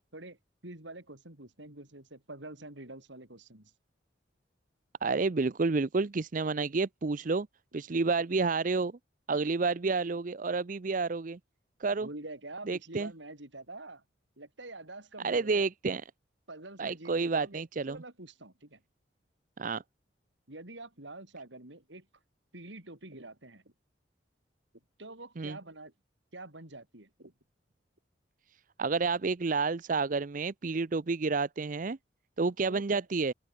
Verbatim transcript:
थोड़े क्विज वाले क्वेश्चन पूछते हैं एक दूसरे से, पजल्स एंड रिडल्स वाले क्वेश्चंस। अरे बिल्कुल बिल्कुल, किसने मना किया, पूछ लो। पिछली बार भी हारे हो, अगली बार भी हारोगे और अभी भी हारोगे। करो, भूल गए क्या? देखते हैं। मैं जीता था, लगता है याददाश्त कम। अरे देखते हैं भाई, कोई बात नहीं। चलो मैं पूछता हूँ, ठीक है? हाँ। यदि आप लाल सागर में एक पीली टोपी गिराते हैं तो वो क्या बना क्या बन जाती है? अगर आप एक लाल सागर में पीली टोपी गिराते हैं तो वो क्या बन जाती है?